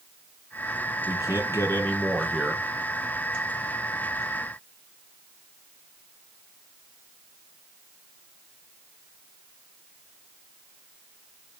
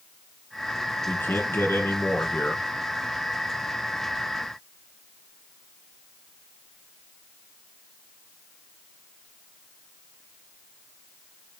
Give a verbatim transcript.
We can't get any more here.